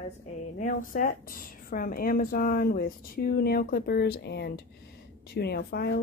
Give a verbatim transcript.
Has a nail set from Amazon with two nail clippers and two nail files.